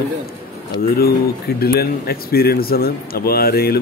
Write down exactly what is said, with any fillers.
അതൊരു കിഡിലൻ എക്സ്പീരിയൻസ് ആണ്. അപ്പോൾ ആരെങ്കിലും